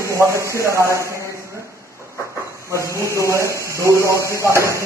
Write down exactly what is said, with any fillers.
बहुत अच्छे लगा रखे हैं इसमें, मजबूत दो है, दो लॉन्च भी काफी